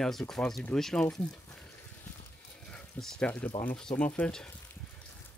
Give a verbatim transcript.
Ja, so quasi durchlaufen. Das ist der alte Bahnhof Sommerfeld.